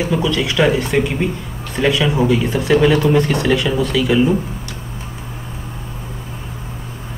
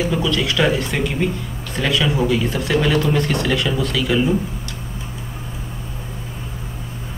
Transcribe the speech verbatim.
इसमें कुछ एक्स्ट्रा हिस्से की भी सिलेक्शन हो गई है। सबसे पहले तो मैं इसकी सिलेक्शन को सही कर लूँ।